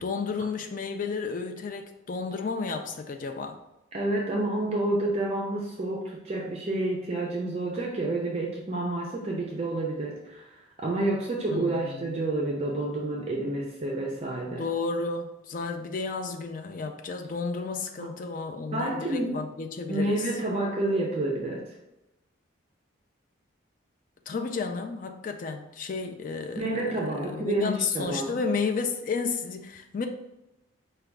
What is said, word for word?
Dondurulmuş meyveleri öğüterek dondurma mı yapsak acaba? Evet ama onu da orada devamlı soğuk tutacak bir şeye ihtiyacımız olacak ya, öyle bir ekipman varsa tabii ki de olabilir. Ama yoksa çok uğraştırıcı Hmm, olabilir o dondurmanın erimesi vesaire. doğru. Zaten bir de yaz günü yapacağız. Dondurma sıkıntı o. Ondan Bence direkt meyve vazgeçebiliriz. tabakları yapılabilir. Tabii canım, hakikaten şey Meyve tabağı, e, veganız pirinç sonuçta tabağı. ve meyve en